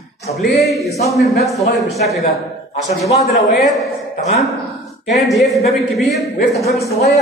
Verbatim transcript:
طب ليه يصمم نفسه صغير بالشكل ده؟ عشان في بعض الاوقات تمام كان بيقفل الباب الكبير ويفتح الباب الصغير